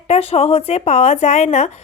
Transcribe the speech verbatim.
একটা সহজে পাওয়া যায় না।